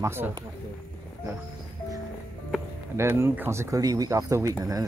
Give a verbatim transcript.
muscle. Oh, yeah. And then consequently, week after week, and then